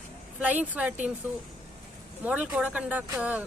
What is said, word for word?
flying squad teams, model code of conduct